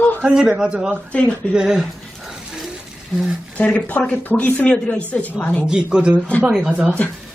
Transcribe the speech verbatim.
한 입에 가져. 쟤가 이게 자, 이렇게 퍼렇게 독이 스며들어 있어요 지금 안에. 독이 있거든. 한 방에 가자. 자,